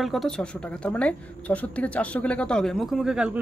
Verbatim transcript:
কত ছশো টাকা, তার মানে ছশো থেকে চারশো গেলে কত হবে মুখে মুখে ক্যালকুলেশন